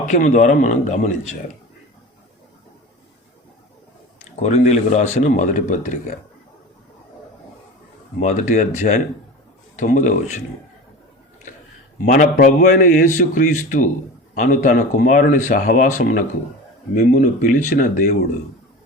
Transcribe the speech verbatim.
వాక్యము ద్వారా మనం గమనించాలి. కొరింథీయులకు రాసిన మొదటి పత్రిక మొదటి అధ్యాయం తొమ్మిదవ వచనం. మన ప్రభు అయిన యేసుక్రీస్తు అను తన కుమారుని సహవాసమునకు మిమ్మును పిలిచిన దేవుడు